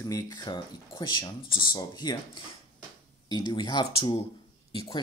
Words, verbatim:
make uh, equations to solve here. And we have two equations.